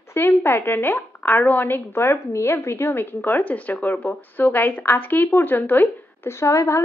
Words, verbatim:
Same প্যাটার্নে আরো অনেক ভার্ব নিয়ে ভিডিও মেকিং করার চেষ্টা করব। সো গাইজ, আজকে এই পর্যন্তই। তো সবাই ভালো